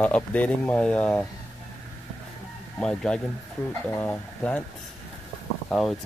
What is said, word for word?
Uh, updating my uh, my dragon fruit uh, plant, how it's